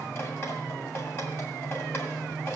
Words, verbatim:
(no speech)